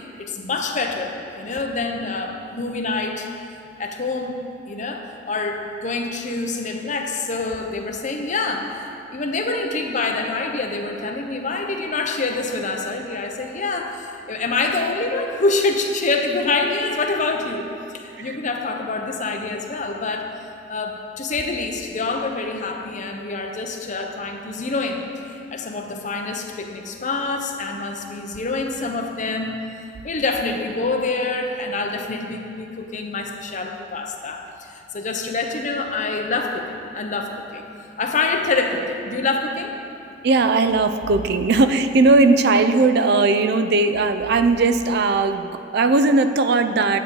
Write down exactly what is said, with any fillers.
It's much better, you know, than uh, movie night at home, you know, or going to Cineplex. So they were saying, yeah, even they were intrigued by that idea. They were telling me, why did you not share this with us earlier? I said, yeah, am I the only one who should share the good ideas? What about you? You could have talked about this idea as well. But uh, to say the least, they all were very happy, and we are just uh, trying to zero in at some of the finest picnic spots, and once we zero in some of them, we'll definitely go there, and I'll definitely be cooking my specialty pasta. So just to let you know, I love cooking. I love cooking. I find it therapeutic. Do you love cooking? Yeah, I love cooking. You know, in childhood, uh, you know, they, uh, I'm just, uh, I was in the thought that